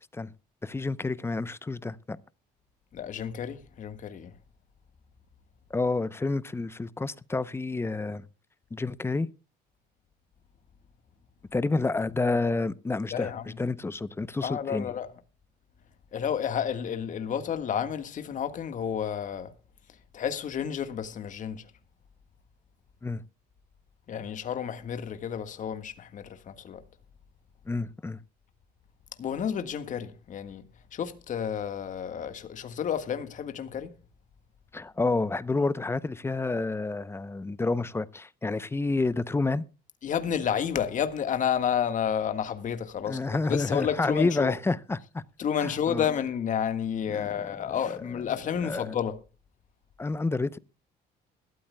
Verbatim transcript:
استنى، ده في جيم كاري كمان، انا مشفتوش ده، لا. لا، جيم كاري جيم كاري ايه؟ اه الفيلم في ال... في الكاست بتاعه فيه آه، جيم كاري تقريبا. لا ده، لا مش لا يا ده، مش ده عم. اللي انت تقصده، انت تقصد اه لا لا التاني. لا. اللي هو ال ال البطل اللي عامل ستيفن هوكينج هو تحسه جينجر بس مش جينجر. امم. يعني شعره محمر كده بس هو مش محمر في نفس الوقت. امم. أمم. بمناسبة جيم كاري، يعني شفت آه، ش- شفت له افلام؟ بتحب جيم كاري؟ اه بحب له برضه الحاجات اللي فيها آه، دراما شويه. يعني في ذا ترو مان. يا ابن اللعيبة يا ابن، انا انا انا انا حبيتك خلاص، كنت لسه اقول لك ترومان حبيبه. شو. ترومان شو ده اه من يعني اه آه، من الافلام المفضلة. انا اندر ريتد.